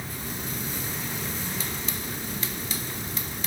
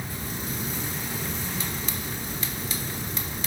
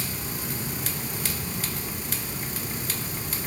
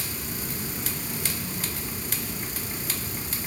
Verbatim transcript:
(no speech)